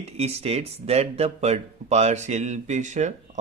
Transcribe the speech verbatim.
It states that the partial pressure